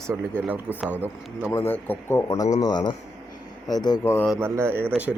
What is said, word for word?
എപ്പിസോഡിലേക്ക് എല്ലാവർക്കും സ്വാഗതം. നമ്മളിന്ന് കൊക്കോ ഉണങ്ങുന്നതാണ്. അതായത് നല്ല ഏകദേശം ഒരു